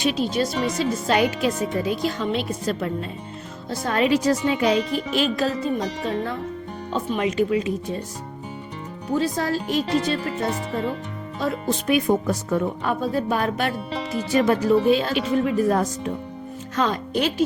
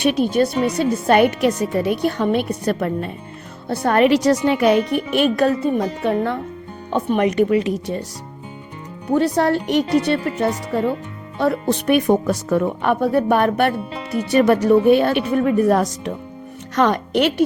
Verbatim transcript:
अच्छे टीचर्स में से डिसाइड कैसे करें कि हमें किससे पढ़ना है। और सारे टीचर्स ने कहा है कि एक गलती मत करना ऑफ मल्टीपल टीचर्स। पूरे साल एक टीचर पे ट्रस्ट करो और उस पर ही फोकस करो। आप अगर बार बार टीचर बदलोगे या इट विल बी डिजास्टर। हाँ, एक